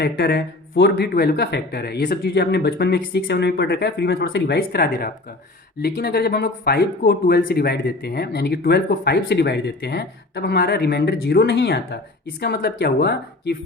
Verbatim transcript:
Factor है, four भी twelve का फैक्टर है। ये सब चीज़ें आपने बचपन में सिक्स सेवन में पढ़ रखा है, फिर मैं थोड़ा सा रिवाइज करा दे रहा आपका। लेकिन अगर जब हम लोग फाइव को ट्वेल्व से डिवाइड देते हैं, यानी कि ट्वेल्व को फाइव से डिवाइड देते हैं, तब हमारा रिमाइंडर जीरो नहीं आता। इसका मतलब क्या हुआ कि